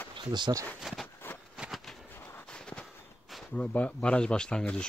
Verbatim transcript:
Arkadaşlar, baraj başlangıcı